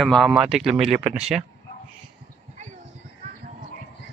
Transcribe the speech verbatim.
Mga matik, lumilipad na siya.